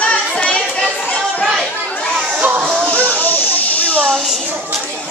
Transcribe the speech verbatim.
We lost.